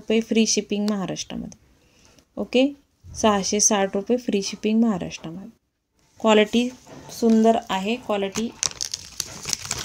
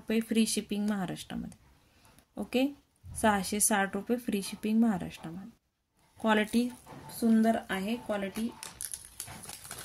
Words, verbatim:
रुपये free shipping महाराष्ट्रामध्ये. Okay, सहाशे साठ रुपये फ्री शिपिंग महाराष्ट्रामध्ये. क्वालिटी सुंदर आहे, क्वालिटी